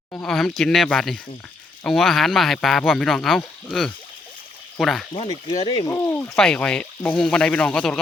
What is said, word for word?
เอาให้มันกินแน่บาดนี่เอาหัวอาหารมาให้ปลาพ่อพี่น้องเอาเออพูดอ่ะมันนี่เกลือได้ไฟข่อยบ่ฮุงปานใดพี่น้องก็ตัว